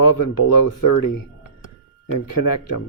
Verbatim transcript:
above and below thirty and connect them.